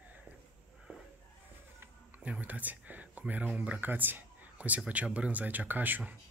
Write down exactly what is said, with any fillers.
Ia uitați cum erau îmbrăcați, cum se făcea brânză aici, cașul.